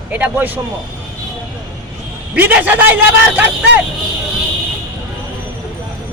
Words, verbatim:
এটা বৈষম্য। বিদেশে যাই লেবার কাটতে